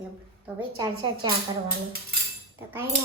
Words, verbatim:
તો ભાઈ ચાર ચાર ચા કરવાનું તો કાંઈ